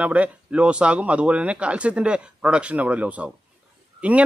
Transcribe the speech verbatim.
അവിടെ ലോസ് ആകും. അതുപോലെ തന്നെ കാൽസ്യത്തിൻ്റെ പ്രൊഡക്ഷൻ അവിടെ ലോസ് ആകും. ഇങ്ങനെ